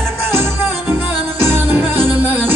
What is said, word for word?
(no speech)